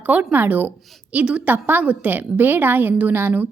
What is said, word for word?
Workout ಮಾಡು. ಇದು ತಪ್ಪಾಗುತ್ತೆ ಬೇಡ ಎಂದು ನಾನು